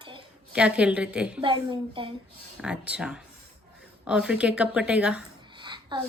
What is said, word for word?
क्या खेल रहे थे? बैडमिंटन। अच्छा, और फिर केक कब कटेगा?